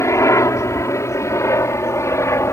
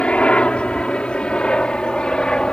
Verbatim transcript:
(no speech)